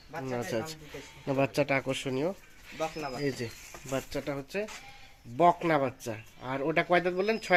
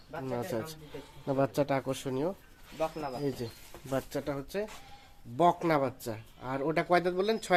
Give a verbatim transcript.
আচ্ছা আচ্ছা, না বাচ্চাটা আকর্ষণীয়, এই যে বাচ্চাটা হচ্ছে বকনা বাচ্চা। আর ওটা কয় দাঁত বললেন? ছয়